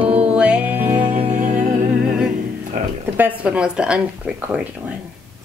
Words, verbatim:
Where? The best one was the unrecorded one.